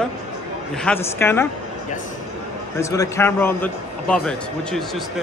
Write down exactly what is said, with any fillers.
It has a scanner. Yes. It's got a camera on the above it, which is just the